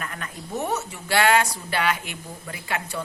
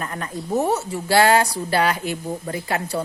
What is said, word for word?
Anak-anak ibu juga sudah ibu berikan contoh